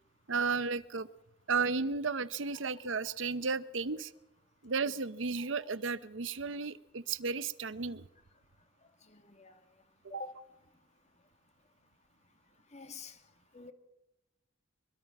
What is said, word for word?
Uh, like uh, uh, in the web series like uh, Stranger Things, there is a visual that visually it's very stunning. Yeah, yeah, yeah. Yes.